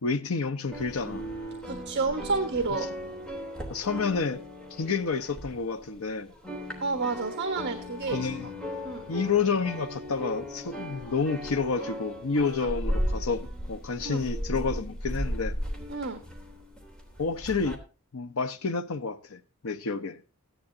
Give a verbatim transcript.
웨이팅이 엄청 길잖아. 그치, 엄청 길어. 서면에 두 개인가 있었던 것 같은데. 어 맞아, 서면에 두 개 있어. 응. 일 호점인가 갔다가 서, 너무 길어가지고 이 호점으로 가서 어, 간신히 응. 들어가서 먹긴 했는데 응. 어, 확실히 맛있긴 했던 것 같아, 내 기억에.